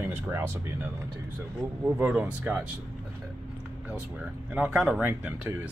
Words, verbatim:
Famous grouse will be another one too. So we'll, we'll vote on Scotch elsewhere, and I'll kind of rank them too.